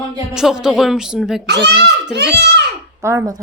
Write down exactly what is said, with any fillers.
Çok da koymuşsun pek bize. Nasıl bitirecek? Bağırma.